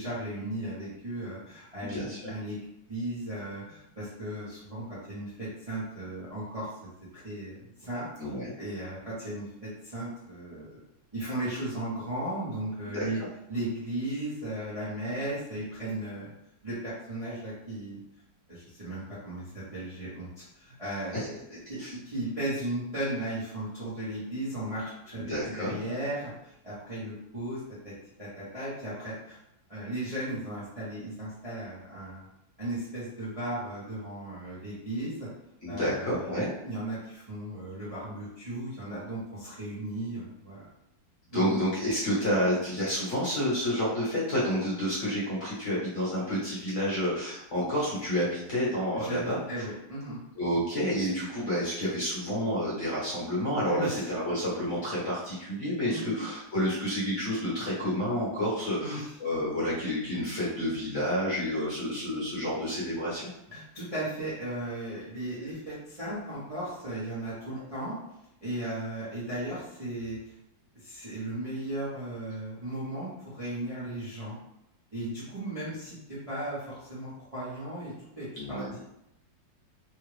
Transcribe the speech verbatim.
déjà réunis avec eux, heu, à l'ég Bien sûr. à l'église, heu, parce que souvent quand il y a une fête sainte, heu, en Corse, c'est très saint Ouais. et heu, quand il y a une fête sainte, heu, ils font les choses en grand donc heu, l'é D'accord. l'église, heu, la messe et ils prennent, heu, le personnage là qui je sais même pas comment il s'appelle, j'ai honte, heu, qui qui pèse une tonne là, ils font le tour de l'église, on marche avec eux D'accord. derrière, après ils le posent tatati tatata et puis après, heu, les jeunes ils ont installé ils installent, heu, un un espèce de bar, heu, devant, heu, l'église, D'accord, heu, ouais. il y en a qui font, heu, le barbecue, il y en a donc on se réunit, heu, voilà. Donc donc est-ce que tu as il y a souvent ce ce genre de fête? Toi donc de de ce que j'ai compris, tu habites dans un petit village, heu, en Corse ou tu habitais dans là-bas? J'habitais, oui. Mmh mh. OK et du coup, bah, est-ce qu'il y avait souvent, heu, des rassemblements? Alors là, c'était un rassemblement très particulier, mais est-ce que Mmh. voilà, est-ce que c'est quelque chose de très commun en Corse, heu Oui. heu, voilà, qu'il y ait qu'il y ait une fête de village et heu, ce ce ce genre de célébration? Tout à fait, heu, les les fêtes saintes en Corse, il y en a tout le temps et heu et d'ailleurs c'est c'est le meilleur, heu, moment pour réunir les gens et du coup, même si tu es pas forcément croyant et tout, beh, tu pars Ouais. d'y.